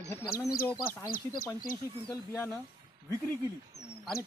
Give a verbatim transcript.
घेतली. अण्णांनी जवळपास ऐंशी ते पंच्याऐंशी क्विंटल बियाणं विक्री केली आणि